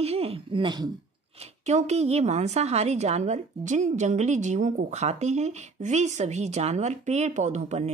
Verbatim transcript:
हैं? नहीं, क्योंकि ये मांसाहारी जानवर जिन जंगली जीवों को खाते हैं वे सभी जानवर पेड़ पौधों पर